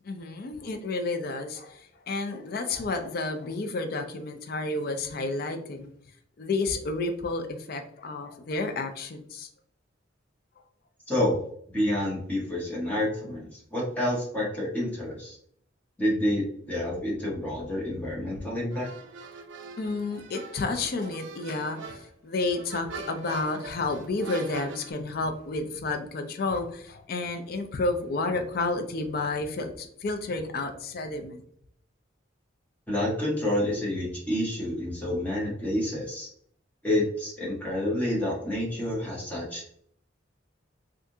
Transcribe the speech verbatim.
Mm-hmm, it really does. And that's what the Beaver documentary was highlighting, this ripple effect of their actions. So, beyond beavers and arguments, what else sparked your interest? Did they delve into broader environmental impact? Mm, it touched on it, yeah. They talked about how beaver dams can help with flood control and improve water quality by fil- filtering out sediment. Flood control is a huge issue in so many places. It's incredibly that nature has such